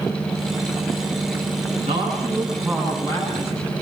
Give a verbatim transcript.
Nachflug Parallax